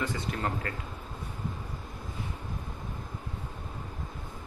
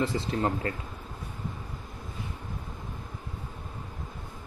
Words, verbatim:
system update.